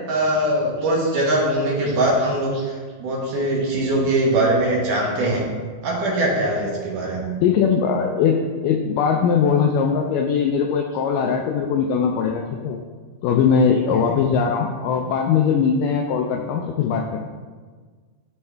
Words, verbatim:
अ, बहुत जगह घूमने के बाद हम लोग बहुत से चीज़ों के बारे में जानते हैं। आपका क्या ख़्याल है इसके बारे में? ठीक है। ब- एक एक बात मैं बोलना चाहूंगा कि अभी मेरे को एक कॉल आ रहा है तो मेरे को निकलना पड़ेगा, ठीक है। तो अभी मैं ठीक है। वापस जा रहा हूँ और बाद में जब मिलते हैं कॉल करता हूँ तो फिर बात करते हैं।